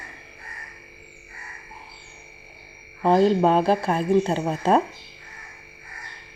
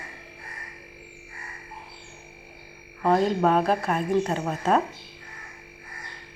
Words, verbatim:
oil బాగా కాగిన తర్వాత